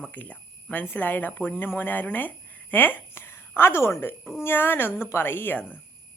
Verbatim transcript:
നമുക്കില്ല. മനസ്സിലായടാ പൊന്നു മോനാരുണേ? ഏ അതുകൊണ്ട് ഞാനൊന്ന് പറയുകയാണ്,